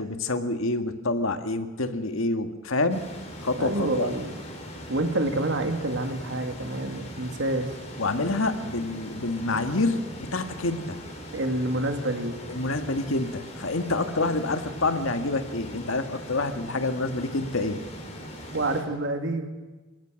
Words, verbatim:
بتسوي إيه وبتطلّع إيه وبتغلي إيه وب فاهم؟ خطوة بخطوة. أيوه، وأنت اللي كمان ع أنت اللي عامل حاجة كمان ما تنساش. واعملها بال بالمعايير بتاعتك أنت. المناسبة ليك. المناسبة ليك أنت، فأنت أكتر واحد هتبقى عارف الطعم اللي هيعجبك إيه، أنت عارف أكتر واحد الحاجة المناسبة ليك أنت إيه. وعارف المقادير.